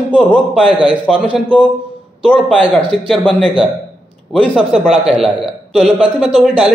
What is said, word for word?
को रोक पाएगा, इस फॉर्मेशन को तोड़ पाएगा स्ट्रक्चर बनने का, वही सबसे बड़ा कहलाएगा। तो एलोपैथी में तो वही